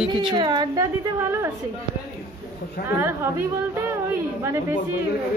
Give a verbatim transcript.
কিছু আড্ডা দিতে ভালোবাসি আর হবি বলতে ওই মানে বেশি